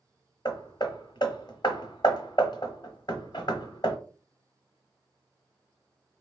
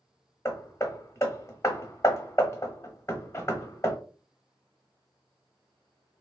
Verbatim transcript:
(no speech)